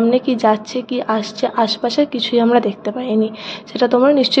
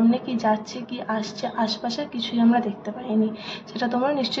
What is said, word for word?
সামনে কি যাচ্ছে কি আসছে আশপাশে কিছুই আমরা দেখতে পাইনি, সেটা তোমরা নিশ্চয়ই